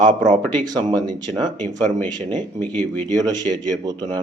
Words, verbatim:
ఆ ప్రాపర్టీకి సంబంధించిన ఇన్ఫర్మేషనే మీకు ఈ వీడియోలో షేర్ చేయబోతున్నాను.